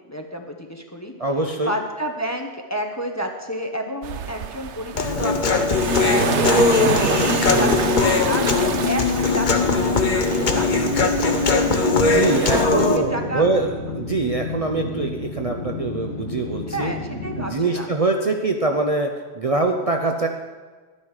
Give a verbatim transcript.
একটা ব জিজ্ঞেস করি। অবশ্যই। পাঁচ টা ব্যাংক এক হয়ে যাচ্ছে এবং একজন পরিচিত আপনার অ্যা এখানে এই এলাকাতে তারও এক হয়ে যাচ্ছে প্রতিদিন তাদের মধ্যে জি, এখন কত যে টাকা হয়ে জি, এখন আমি একটু এ এখানে আপনাকে ব বুঝিয়ে বলছি। হ্যাঁ, সেটাই ভাবছিলাম। জিনিসটা হয়েছে কি তার মানে গ্রাহক টাকা চায়